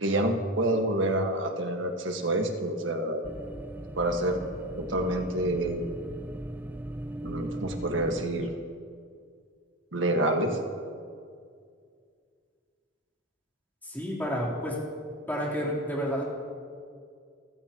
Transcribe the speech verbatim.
que ya no puedas volver a, a tener acceso a esto, o sea, para ser totalmente, mm, ¿cómo se podría decir? Legales. Sí, para, pues, para que de verdad